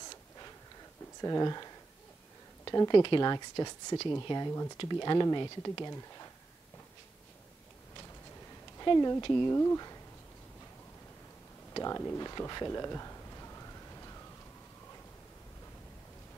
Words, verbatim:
So I don't think he likes just sitting here. He wants to be animated again. Hello to you, darling little fellow.